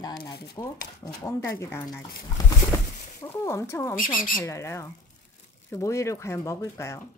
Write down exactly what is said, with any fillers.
낳은 알이고, 어, 꽁닭이 낳은 알이고. 이거 엄청 엄청 잘 날라요. 모이를 과연 먹을까요?